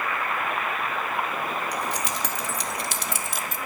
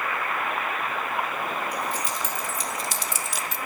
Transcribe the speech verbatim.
(no speech)